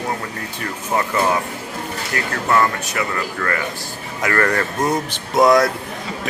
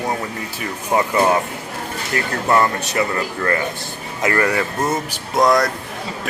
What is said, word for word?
One with me too. Fuck off. Take your bomb and shove it up your ass. I'd rather have boobs, bud,